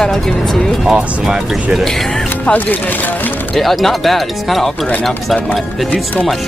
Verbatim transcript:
I'll give it to you. Awesome, I appreciate it. How's your day going? It, uh, not bad. It's kind of awkward right now because I have my, the dude stole my